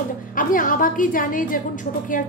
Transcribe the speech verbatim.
আপনি আবাকে জানে যখন ছোট খেয়াল